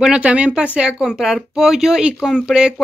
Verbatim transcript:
Bueno, también pasé a comprar pollo y compré